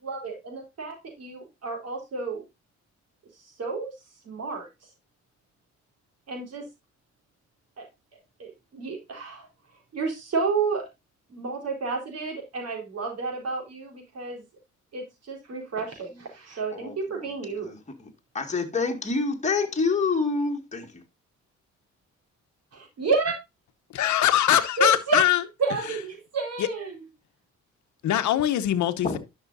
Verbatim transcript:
Love it. And the fact that you are also so smart and just uh, you, you're so multifaceted, and I love that about you because it's just refreshing. So thank you for being you. I said thank you, thank you, thank you. Yeah. Yeah. Not only is he multi